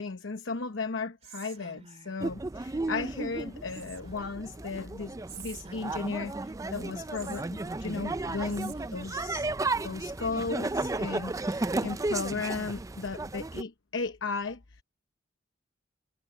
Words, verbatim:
things, and some of them are private. So I heard uh, once that this, this engineer that was program, you know, doing those, those codes and, and program that the A I